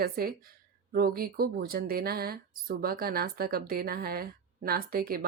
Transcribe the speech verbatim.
कैसे रोगी को भोजन देना है, सुबह का नाश्ता कब देना है, नाश्ते के बाद